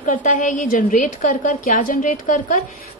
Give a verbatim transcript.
करता है ये जनरेट कर कर क्या जनरेट कर कर